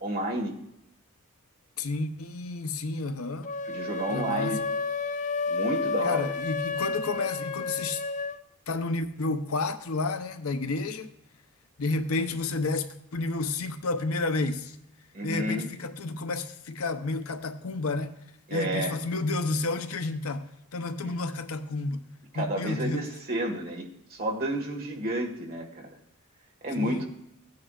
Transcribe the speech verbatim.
online. Sim, sim, aham. Podia jogar Era online. massa. Muito da Cara, hora. e, e quando começa, e quando você está no nível quatro lá, né, da igreja, de repente você desce pro nível cinco pela primeira vez. De repente Uhum. fica tudo, começa a ficar meio catacumba, né? De repente fala assim, É. meu Deus do céu, onde que a gente tá? Tá, nós estamos numa catacumba. E cada Meu vez vai Deus. descendo, né? E só dungeon gigante, né, cara? É muito, Sim.